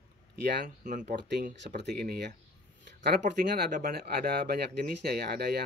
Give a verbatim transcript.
yang non porting seperti ini ya. Karena portingan ada banyak ada banyak jenisnya ya, ada yang